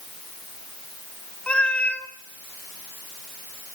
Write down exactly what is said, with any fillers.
(no speech)